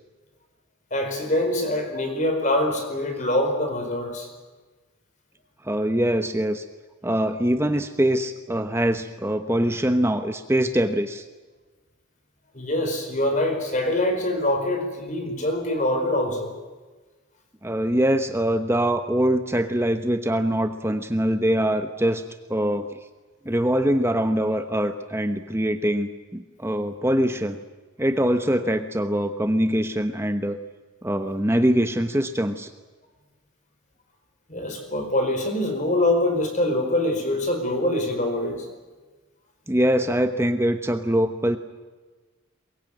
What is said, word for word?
Accidents at nuclear plants create long-term hazards. Uh, yes, yes. Uh, even space uh, has uh, pollution now, space debris. Yes, you are right. Satellites and rockets leave junk in orbit also. Uh, yes, uh, the old satellites which are not functional, they are just uh, revolving around our Earth and creating uh, pollution. It also affects our communication and uh, uh, navigation systems. Yes, po- pollution is no longer just a local issue, it's a global issue nowadays. Yes, I think it's a global